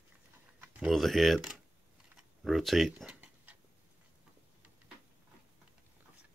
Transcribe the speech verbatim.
move the head, rotate.